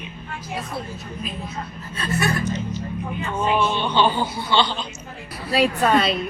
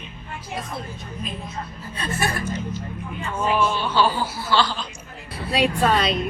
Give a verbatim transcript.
ก็คือทุกเพลงค่ะโอ้ในใจ